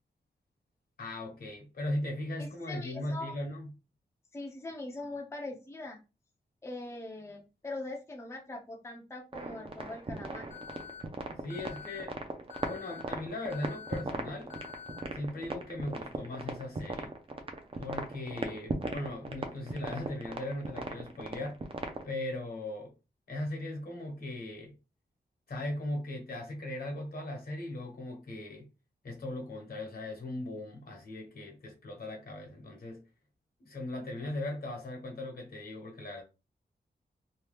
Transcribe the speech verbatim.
Ah, ok. Pero si te fijas, Y es sí como se del me mismo hizo, estilo, ¿no? sí, sí se me hizo muy parecida, eh, pero sabes que no me atrapó tanta como el juego del calamar. Sí, es que, bueno, a mí la verdad en lo personal, siempre digo que me gustó más esa serie. Porque, bueno, no, no sé si la vas a terminar de ver, no te la quiero spoilear, pero esa serie es como que, sabe, como que te hace creer algo toda la serie y luego como que es todo lo contrario, o sea, es un boom así de que te explota la cabeza. Entonces, si cuando la termines de ver te vas a dar cuenta de lo que te digo, porque la